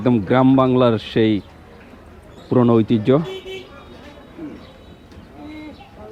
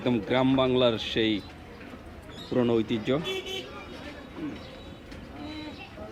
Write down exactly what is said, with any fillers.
একদম গ্রাম বাংলার সেই পুরনো ঐতিহ্য।